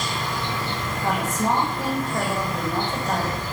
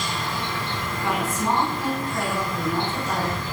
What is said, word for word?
From a small pink plate of remote